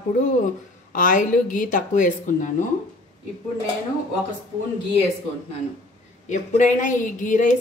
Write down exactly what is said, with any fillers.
ఇప్పుడు ఆయిల్ గీ తక్కువ వేసుకున్నాను. ఇప్పుడు నేను ఒక స్పూన్ గీ వేసుకుంటున్నాను. ఎప్పుడైనా ఈ గీ రైస్